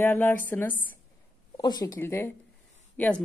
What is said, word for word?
ayarlarsınız. O şekilde yazmak.